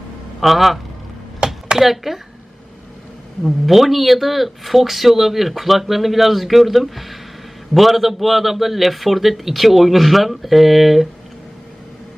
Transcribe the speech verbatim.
Aha. Bir dakika. Bonnie ya da Foxy olabilir. Kulaklarını biraz gördüm. Bu arada bu adam da Left four Dead iki oyunundan ee,